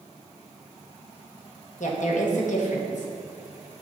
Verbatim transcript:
Yeah, there is a difference.